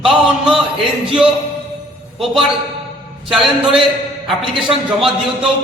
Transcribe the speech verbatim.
বা অন্য NGO proper challenge ধরে অ্যাপ্লিকেশন জমা দিতেও